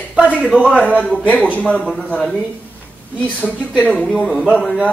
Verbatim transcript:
빠지게 녹아가 해가지고 백오십만 원 벌는 사람이 이 성격되는 운이 오면 얼마나 버느냐?